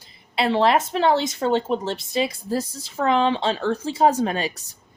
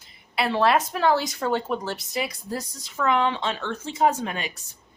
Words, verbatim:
And last but not least for liquid lipsticks, this is from Unearthly Cosmetics.